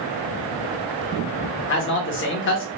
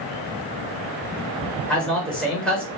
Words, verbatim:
Has not the same custom.